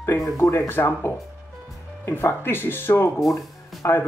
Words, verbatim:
being a good example. In fact, this is so good, I've